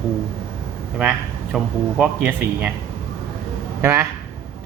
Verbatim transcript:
พูใช่ไหมชมพูเพราะเกียร์สี่ไงใช่ไหม